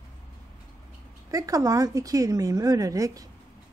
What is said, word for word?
Ve kalan iki ilmeğimi örerek